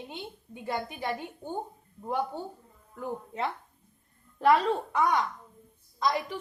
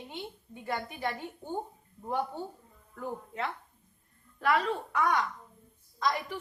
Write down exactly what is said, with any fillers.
ini diganti jadi U dua puluh ya. Lalu A, A itu